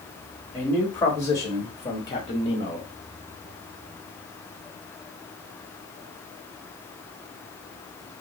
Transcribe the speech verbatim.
A new proposition from Captain Nemo.